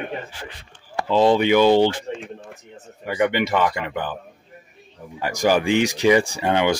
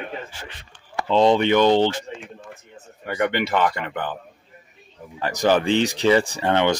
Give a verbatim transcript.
all the old, like I've been talking about. I saw these kits and I was